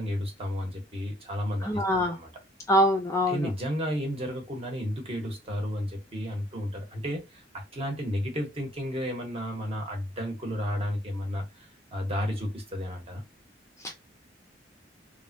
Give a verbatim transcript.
ఏడుస్తాము అని చెప్పి చాలామంది ఆ! అనేస్తుంటారనమాట. అవును. అంటే అవును. నిజంగా ఏం జరగకుండానే ఎందుకు ఏడుస్తారు అని చెప్పి అంటూ ఉంటారు. అంటే అట్లాంటి నెగెటివ్ థింకింగ్ ఏమన్నా మన అడ్డంకులు రావడానికి ఏమన్నా ఆహ్, దారి చూపిస్తది అని అంటారా?